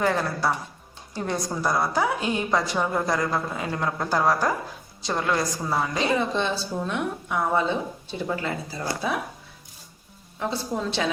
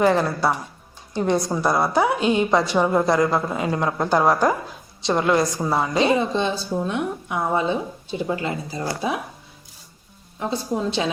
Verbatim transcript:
వేగనిద్దాము. ఇవి వేసుకున్న తర్వాత ఈ పచ్చిమిరపకాయలు, కరివేపాకు, ఎండుమిరపకాయల తర్వాత చివరిలో వేసుకుందామండి. ఒక స్పూను ఆవాలు చిటపట్లు ఆడిన తర్వాత ఒక స్పూన్ శనగ